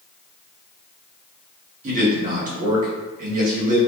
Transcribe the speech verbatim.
He did not work, and yet he lived